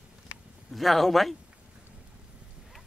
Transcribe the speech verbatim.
Ra không ấy?